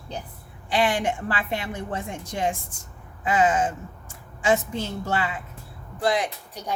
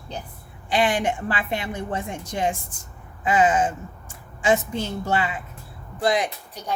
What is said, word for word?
Yes. And my family wasn't just um, us being black, but